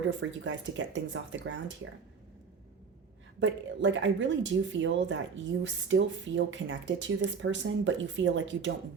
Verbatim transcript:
order for you guys to get things off the ground here. But like, I really do feel that you still feel connected to this person, but you feel like you don't